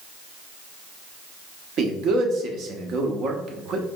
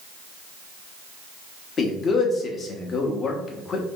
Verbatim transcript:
Be a good citizen and go to work and quit